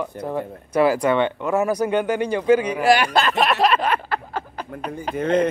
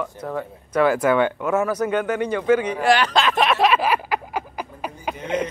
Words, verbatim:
Cewek, cewek-cewek. Ora ono sing ganteni nyopir iki. Mendelik dhewe.